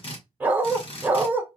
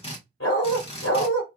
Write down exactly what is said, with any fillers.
(no speech)